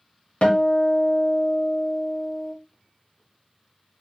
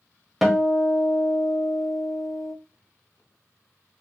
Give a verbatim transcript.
(no speech)